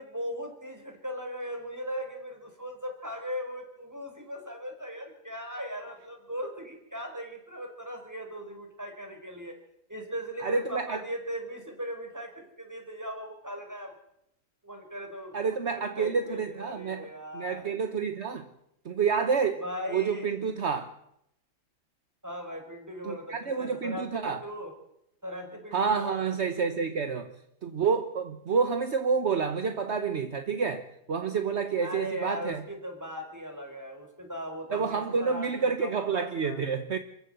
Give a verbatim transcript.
बहुत तेज झटका लगा यार, मुझे लगा कि मेरे दुश्मन सब खा गए, मैं तू उसी में शामिल था यार। क्या यार मतलब दोस्त की क्या था, इतना तरस गया तो उसी मिठाई खाने के लिए, स्पेशली अरे तो मैं दिए थे बीस रुपए का मिठाई खरीद के दिए थे, जाओ खा लेना मन करे तो। अरे तो मैं अकेले थोड़ी था, मैं मैं अकेले थोड़ी था, तुमको याद है वो जो पिंटू था? हाँ भाई पिंटू के बारे में याद है वो जो पिंटू था? हाँ हाँ सही सही सही कह रहे हो। तो वो वो हमें से वो बोला, मुझे पता भी नहीं था, ठीक है, वो हमसे बोला कि ऐसी ऐसी बात है, उसकी तो बात ही अलग है, उसके तो वो तो वो हम दोनों मिल करके घपला किए थे।